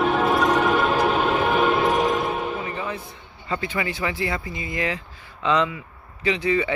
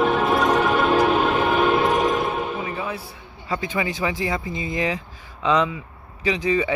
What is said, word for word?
Morning guys, happy twenty twenty, happy new year. Um, gonna do a